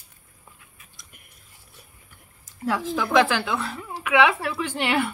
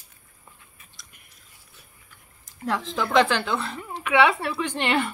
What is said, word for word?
Да, сто процентов. Красный вкуснее.